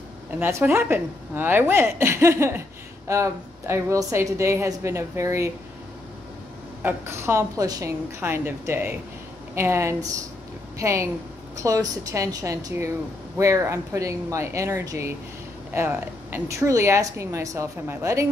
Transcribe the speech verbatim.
And that's what happened. I went. um, I will say today has been a very accomplishing kind of day, and paying close attention to where I'm putting my energy, uh, and truly asking myself, am I letting